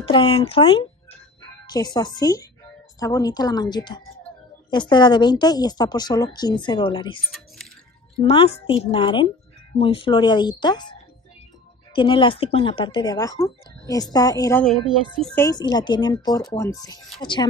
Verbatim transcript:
Traen Klein, que es así. Está bonita la manguita. Esta era de veinte y está por solo quince dólares. Más Steve Madden, muy floreaditas. Tiene elástico en la parte de abajo. Esta era de dieciséis y la tienen por once. La